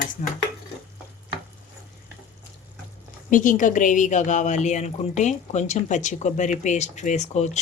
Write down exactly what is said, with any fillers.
మీకు ఇంకా గ్రేవీగా కావాలి అనుకుంటే కొంచెం పచ్చి కొబ్బరి పేస్ట్ వేసుకోవచ్చు.